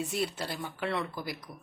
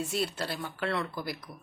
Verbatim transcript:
Busy ಇರ್ತಾರೆ, ಮಕ್ಕಳು ನೋಡ್ಕೋಬೇಕು.